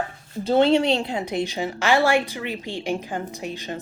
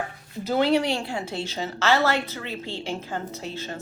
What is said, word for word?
doing the incantation, I like to repeat incantations